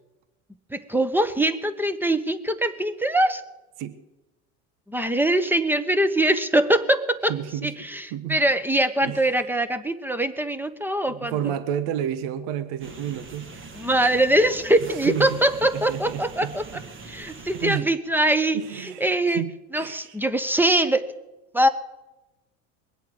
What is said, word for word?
¿Cómo? ¿ciento treinta y cinco capítulos? Sí. Madre del señor, pero si eso. Sí, pero ¿y a cuánto era cada capítulo? ¿veinte minutos o cuánto? Formato de televisión, cuarenta y cinco minutos. Madre del señor. Si te has visto ahí, eh, no, yo qué sé.